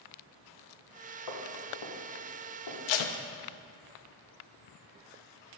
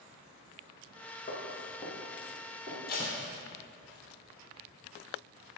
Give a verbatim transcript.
(no speech)